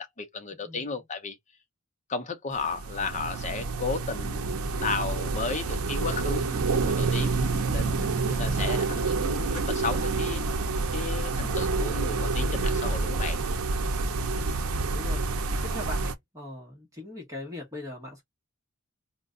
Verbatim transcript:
đặc biệt là người nổi Ừm. tiếng luôn. Tại vì công thức của họ là họ sẽ cố tình đào bới được cái quá khứ của người nổi tiếng, nên người ta sẽ ảnh hưởng rất là xấu đến cái cái hình tượng của người nổi tiếng trên mạng xã hội luôn á bạn. Đúng rồi. Thế theo bạn, ờ, chính vì cái việc bây giờ mạng x